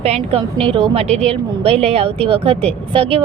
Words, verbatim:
pant company raw material Mumbai લઈ આવતી વખતે સગે